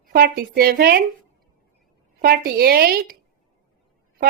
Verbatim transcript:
forty-seven, forty-eight,